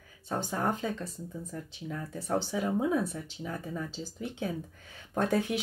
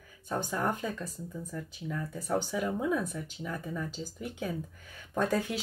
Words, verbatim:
sau să afle că sunt însărcinate sau să rămână însărcinate în acest weekend. Poate fi